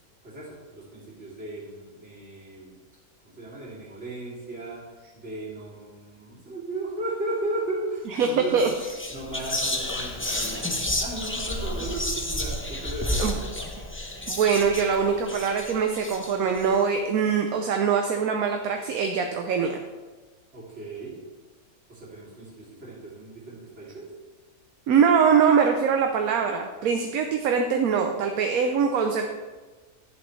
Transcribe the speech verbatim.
Pues eso, los principios de, de ¿cómo se llama? De benevolencia, de no... no para... Bueno, yo la única palabra que me sé conforme no, mm, o sea, no hacer una mala praxis es iatrogenia. Ok. O sea, tenemos principios diferentes en diferentes países. No, no, me refiero a la palabra. Principios diferentes no, tal vez es un concepto.